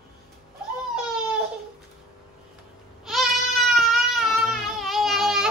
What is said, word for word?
(no speech)